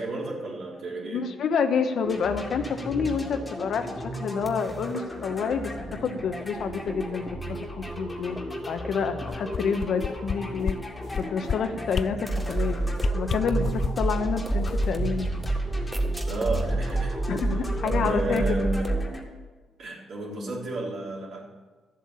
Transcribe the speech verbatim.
يعني برضك والّا بتعملي إيه؟ مش بيبقى جيش، هو بيبقى مكان حكومي وأنت بتبقى رايح بشكل اللي هو قُل تطوعي، بس بتاخد فلوس عبيطة جدًا، بتاخد خمسمية جنيه، بعد كده أخدت raise بقت ستمية جنيه، كنت باشتغل في التأمينات الحكومية، المكان اللي بتروح تطلّع منه فلوس التأمين. آه. حاجة عبثية جدًا. طب واتبسطتِ والّا لأ؟